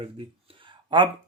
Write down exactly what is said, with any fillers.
रख दी। अब